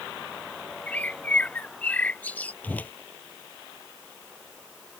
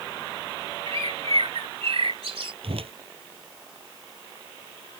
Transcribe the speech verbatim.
(no speech)